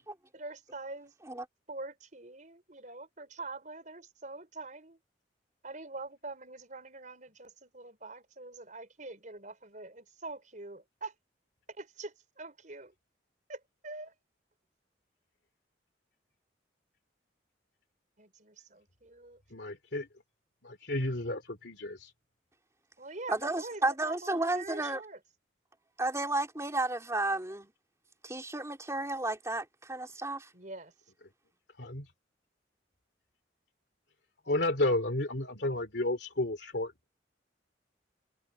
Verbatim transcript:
that are size four T, you know, for toddler. They're so tiny. And he loves them, and he's running around in just his little boxes, and I can't get enough of it. It's so cute. It's just so cute. Pigs are so cute. My kid, my kid uses that for P Js. Well, yeah. Are those boys, are those the ones that are? Shorts. Are they like made out of um, t-shirt material, like that kind of stuff? Yes. Cotton. Oh, not those. I'm, I'm I'm talking like the old school short.